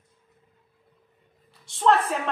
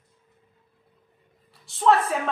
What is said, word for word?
Soit c'est